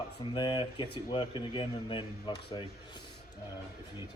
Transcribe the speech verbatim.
From there, get it working again, and then, like I say, uh, if you need to